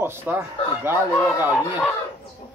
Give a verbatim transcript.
Postar o galo ou a galinha